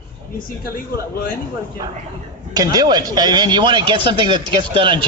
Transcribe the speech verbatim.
You see Caligula? Well, anybody can. Can do it. I mean, you want to get something that gets done on